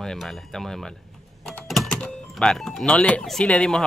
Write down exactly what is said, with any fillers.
de mala, estamos de mala. Bar, no le, sí le dimos a